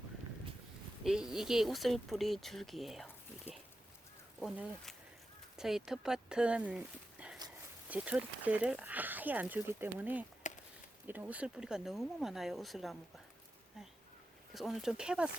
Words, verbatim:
이, 이게 우슬뿌리 줄기예요. 이게 오늘 저희 텃밭은 제철제를 아예 안 주기 때문에 이런 우슬뿌리가 너무 많아요. 우슬나무가. 네. 그래서 오늘 좀 캐봤어요.